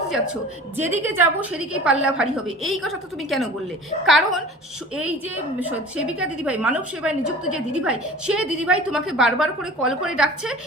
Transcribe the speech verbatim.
যাচ্ছ, যেদিকে যাব সেদিকেই পাল্লা ভারী হবে, এই কথা তো তুমি কেন বললে? কারণ এই যে সেবিকা দিদিভাই, মানব সেবায় নিযুক্ত যে দিদিভাই, সে দিদিভাই তোমাকে বারবার করে কল করে ডাকছে